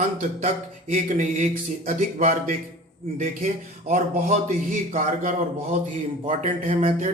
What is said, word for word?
अंत तक एक ने एक से अधिक बार देख देखें और बहुत ही कारगर और बहुत ही इम्पॉर्टेंट है मेथड।